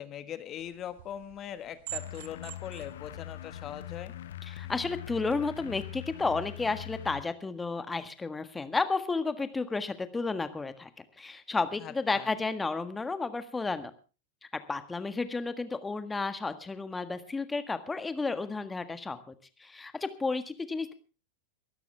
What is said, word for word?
মেঘের এই রকমের একটা তুলনা করলে বোঝানোটা সহজ হয়? আসলে তুলোর মতো মেঘকে কিন্তু অনেকে আসলে তাজা তুলো, আইসক্রিমের ফেনা বা ফুলকপির টুকরোর সাথে তুলনা করে থাকেন। সবই কিন্তু আচ্ছা। দেখা যায় নরম নরম আবার ফোলানো। আর পাতলা মেঘের জন্য কিন্তু ওড়না, স্বচ্ছ রুমাল বা সিল্কের কাপড় এগুলোর উদাহরণ দেওয়াটা সহজ। আচ্ছা, পরিচিত জিনিস